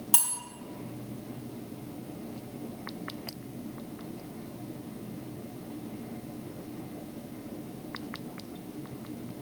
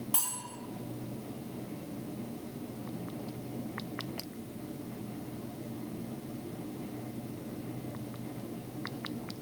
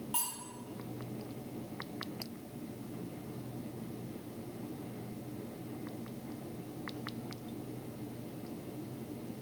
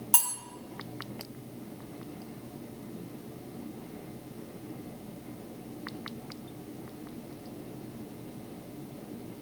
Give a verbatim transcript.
(no speech)